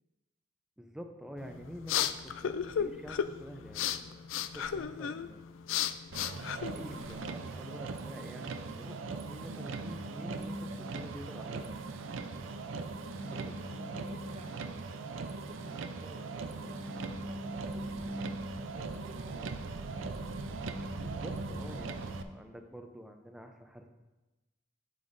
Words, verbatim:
بالظبط اه يعني ليه ما تستخدميش يعني فرصة اهدى يعني الصبح مثلا تشتري خضار اسماء يعني في مثلا في اتنين مثلا في اليوم بيقدر عليهم. فما نفسي يعني انا بشوف ان الافكار الحلوه بتنمي الذكاء الاصطناعي. بالظبط اه يعني عندك برضو عندنا احسن حرب